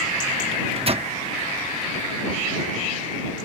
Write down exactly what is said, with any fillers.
(no speech)